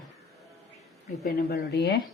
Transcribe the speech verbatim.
இப்போ நம்மளுடைய